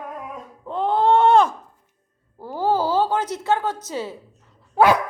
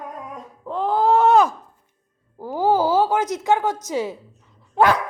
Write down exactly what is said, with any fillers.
ও ও ও করে চিৎকার করছে।